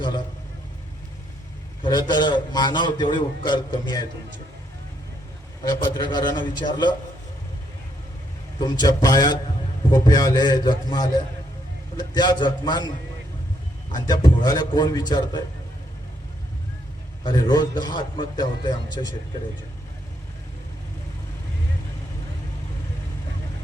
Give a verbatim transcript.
झाला. खरं तर मानव तेवढे उपकार कमी आहे तुमचे. या पत्रकारांना विचारलं, तुमच्या पायात फोपे आले, जखमा आल्या, त्या जखमान आणि त्या फोडाला कोण विचारतंय? अरे रोज दहा आत्महत्या होते आमच्या शेतकऱ्याच्या.